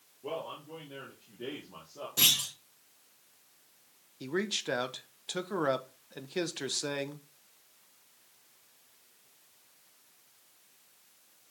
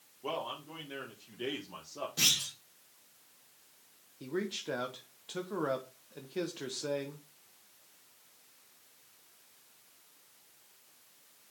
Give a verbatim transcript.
Well, I'm going there in a few days myself. He reached out, took her up, and kissed her, saying,